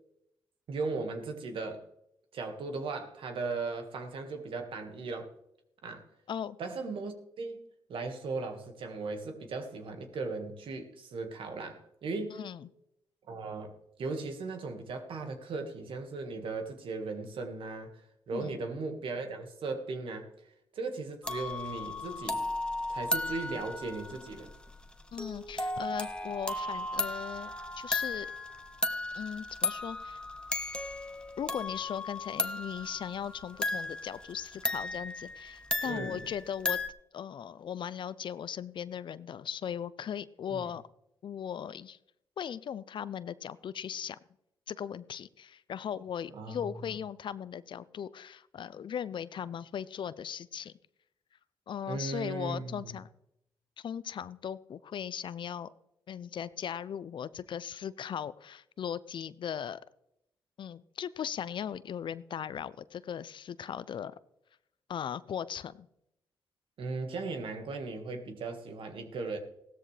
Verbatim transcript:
用我们自己的角度的话，它的方向就比较单一了啊。哦，但是 mostly 来说，老实讲，我也是比较喜欢一个人去思考啦，因为嗯呃，尤其是那种比较大的课题，像是你的自己的人生啊，然后你嗯的目标要怎样设定啊，这个其实只有你自己才是最了解你自己的。嗯，呃，我反而就是，嗯，怎么说？如果你说刚才你想要从不同的角度思考这样子，但我觉嗯得我呃我蛮了解我身边的人的，所以我可以嗯我我会用他们的角度去想这个问题，然后我又会啊用他们的角度呃认为他们会做的事情。嗯，所以我通常嗯通常都不会想要人家加入我这个思考逻辑的，嗯，就不想要有人打扰我这个思考的呃过程。嗯，这样也难怪你会比较喜欢一个人。